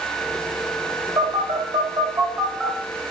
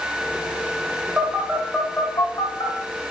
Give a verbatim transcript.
(no speech)